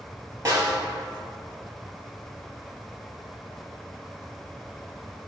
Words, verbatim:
(no speech)